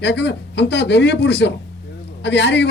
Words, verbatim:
ಯಾಕಂದ್ರೆ ಅಂತ ದೈವೀಯ ಪುರುಷರು ಅದು ಯಾರಿಗೆ